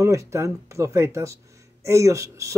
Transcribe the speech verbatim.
solo están profetas, ellos son